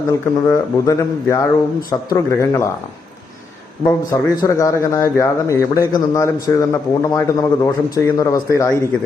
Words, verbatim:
നിൽക്കുന്നത് ബുധനും വ്യാഴവും ശത്രുഗ്രഹങ്ങളാണ്. അപ്പം സർവീശ്വരകാരകനായ വ്യാഴം എവിടെയൊക്കെ നിന്നാലും ശരി തന്നെ പൂർണ്ണമായിട്ട് നമുക്ക് ദോഷം ചെയ്യുന്ന ഒരവസ്ഥയിലായിരിക്കത്തില്ല.